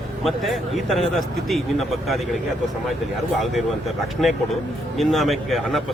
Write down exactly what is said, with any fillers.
ಮತ್ತೆ ಈ ತರಹದ ಸ್ಥಿತಿ ನಿನ್ನ ಭಕ್ತಾದಿಗಳಿಗೆ ಅಥವಾ ಸಮಾಜದಲ್ಲಿ ಯಾರಿಗೂ ಆಗದೆ ಇರುವಂತ ರಕ್ಷಣೆ ಕೊಡು. ನಿನ್ನ ಆಮೇಲೆ ಅನ್ನ